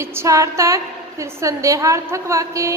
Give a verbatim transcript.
इच्छार्थक, फिर संदेहार्थक वाक्य,